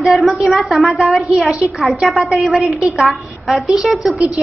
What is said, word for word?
धर्म किंवा समाजावर ही अशी खालच्या पातळीवरील टीका अतिशय चुकीची